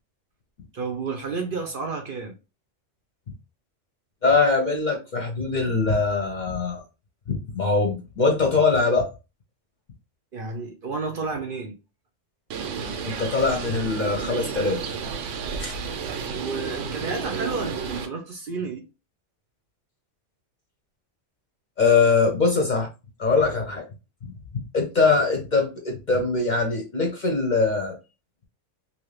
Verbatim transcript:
طب والحاجات دي اسعارها كام؟ ده هيعمل لك في حدود ال ما هو وانت طالع بقى. يعني وانا طالع منين؟ انت طالع من ال خمس تلاف. وامكانياتها حلوه التليفونات الصيني دي؟ أه بص يا صاحبي، هقول لك على حاجه. انت انت انت يعني ليك في ال